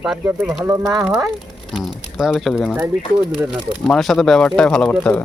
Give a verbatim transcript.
তার যাতে ভালো না হয় তাহলে চলবে না, তাহলে চলবে না। তো মানুষের সাথে ব্যবহারটাই ভালো করতে হবে।